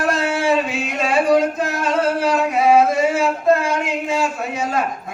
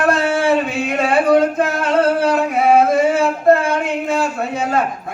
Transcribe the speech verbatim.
வீர குளிச்சாலும் அடங்காது அத்தாடி செய்யல